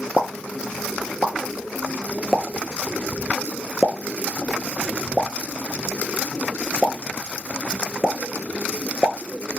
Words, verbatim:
(no speech)